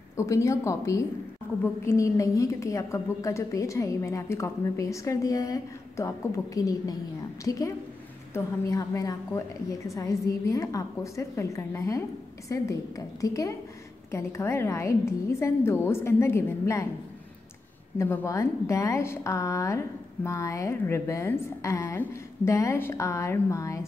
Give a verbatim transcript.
Open your copy. आपको book की need नहीं है क्योंकि आपका बुक का जो पेज है ये मैंने आपकी कॉपी में पेस्ट कर दिया है, तो आपको बुक की नीड नहीं है। ठीक है, तो हम यहाँ मैंने आपको ये एक्सरसाइज दी भी है, आपको उससे फिल करना है इसे देखकर। ठीक है, क्या लिखा हुआ है, right these and those in the given blank. Number one, dash are my ribbons and dash are my